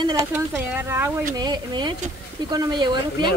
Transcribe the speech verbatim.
De la sonza y agarra agua y me, me echo, y cuando me llegó a los pies